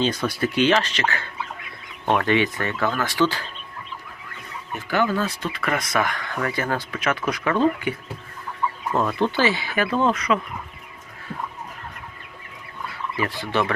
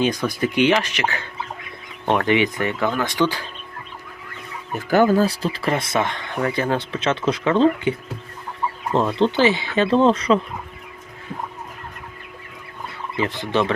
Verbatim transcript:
Є ось такий ящик. О, дивіться, яка в нас тут. Яка в нас тут краса. Витягнемо спочатку шкарлупки. О, тут я думав, що... Ні, все добре.